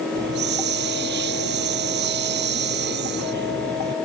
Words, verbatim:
(no speech)